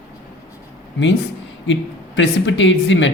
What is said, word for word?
means it precipitates the